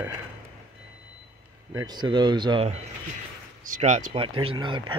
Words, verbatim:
Next to those uh, Strat spot, there's another part.